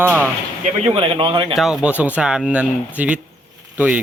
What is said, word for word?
แกไปยุ่งอะไรกับน้องเขาเนี่ยเจ้าบทสงสารนั่นชีวิตตัวเอง